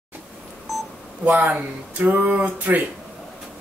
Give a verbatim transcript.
One, two, three.